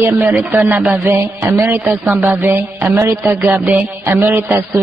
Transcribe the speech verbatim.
Emerita Nabave, Emerita Sambave, Emerita Gabe, Emerita Su.